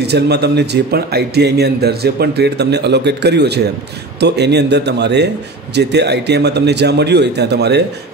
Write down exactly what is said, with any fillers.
રિઝલ્ટમાં તમને જે પણ આઈટીઆઈની અંદર જે પણ ટ્રેડ તમને અલોકેટ કર્યો છે તો એની અંદર તમારે જે તે આઈટીઆઈમાં તમને જ્યાં મળ્યું હોય ત્યાં તમારે